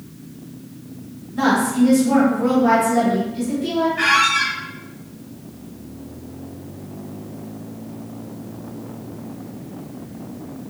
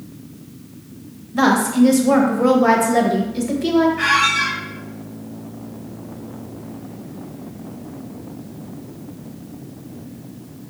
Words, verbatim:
Thus, in this work of worldwide celebrity is the feline.